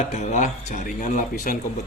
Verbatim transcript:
adalah jaringan lapisan kompetitif